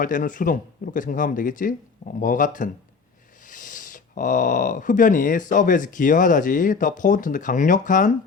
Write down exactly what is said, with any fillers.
할 때는 수동 이렇게 생각하면 되겠지. 어, 뭐 같은 어, 흡연이 서브에서 기여하다지 더 포텐트 강력한